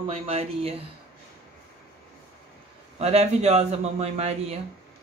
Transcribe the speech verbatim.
Mamãe Maria. Maravilhosa, Mamãe Maria.